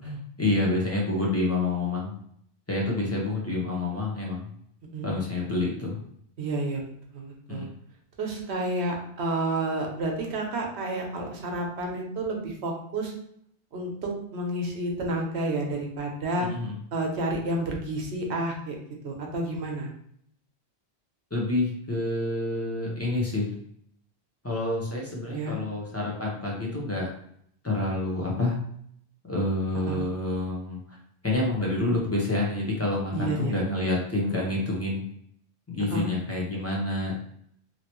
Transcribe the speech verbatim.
Iya, biasanya bubur di Mama Mamang. Saya tuh biasanya bubur di Mama Mamang emang, Mhm. kalau misalnya beli tuh. Iya iya, betul betul. Mhm. Terus kayak, eee, berarti Kakak kayak kalau sarapan itu lebih fokus untuk mengisi tenaga ya, daripada, Mhm mhm. eee, cari yang bergizi, ah, kayak gitu, atau gimana? Lebih ke ini sih, kalau saya sebenarnya Iya. kalau sarapan pagi tuh nggak terlalu apa, Heeh. mmm, kayaknya emang dari dulu udah kebiasaannya, jadi kalau makan Iya tuh iya. nggak ngeliatin, nggak ngitungin Heeh. gizinya kayak gimana.